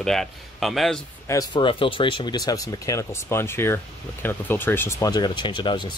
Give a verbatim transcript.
for that. Um, as as for uh, filtration, we just have some mechanical sponge here, mechanical filtration sponge. I got to change it out. As you can